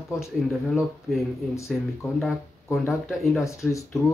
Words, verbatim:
support in developing in semiconductor industries through